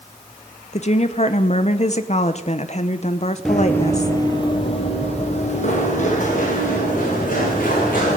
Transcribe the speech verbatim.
The junior partner murmured his acknowledgment of Henry Dunbar's politeness.